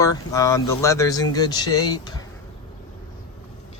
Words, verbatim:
Uh, the leather's in good shape.